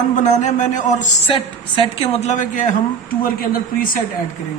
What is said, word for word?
बनाने मैंने और सेट सेट के मतलब है कि हम टूर के अंदर प्री सेट ऐड करेंगे।